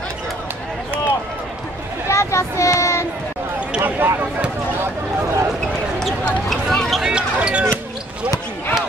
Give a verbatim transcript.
Good job, Justin.